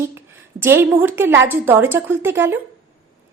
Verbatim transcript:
ঠিক যেই মুহূর্তে লাজু দরজা খুলতে গেল